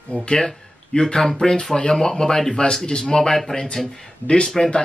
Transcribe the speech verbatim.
Okay, you can print from your mo mobile device, which is mobile printing. This printer